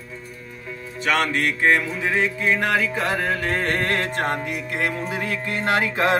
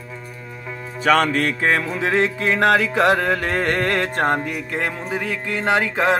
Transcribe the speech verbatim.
चांदी के मुंदरी की नारी कर ले, चांदी के मुंदरी की नारी कर